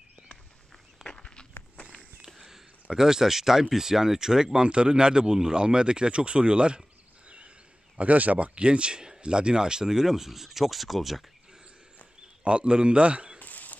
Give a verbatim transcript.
Arkadaşlar Steinpilz yani çörek mantarı nerede bulunur? Almanya'dakiler çok soruyorlar. Arkadaşlar bak genç ladina ağaçlarını görüyor musunuz? Çok sık olacak. Altlarında